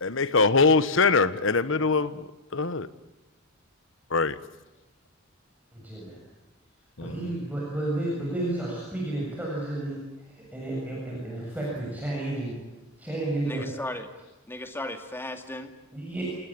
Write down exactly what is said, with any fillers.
and make a whole center in the middle of the hood. Right. But he, but but niggas start speaking intelligently and and, and, and effectively changing, changing. Niggas started, niggas started fasting. Yeah.